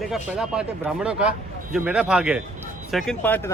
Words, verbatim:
पहला पार्ट है ब्राह्मणों का जो मेरा भाग है, सेकंड पार्ट